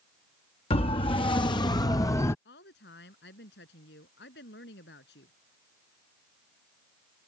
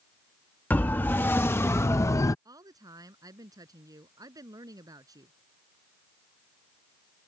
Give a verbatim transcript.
All the time I've been touching you, I've been learning about you.